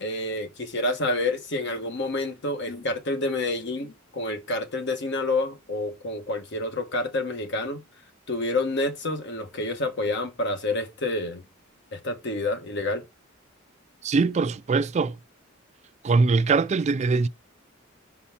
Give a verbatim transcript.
Eh, quisiera saber si en algún momento el cártel de Medellín con el cártel de Sinaloa o con cualquier otro cártel mexicano tuvieron nexos en los que ellos se apoyaban para hacer este, esta actividad ilegal. Sí, por supuesto. Con el cártel de Medellín